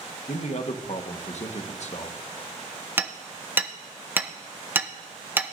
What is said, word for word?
then the other problem presented itself.